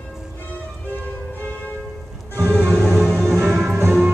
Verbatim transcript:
(no speech)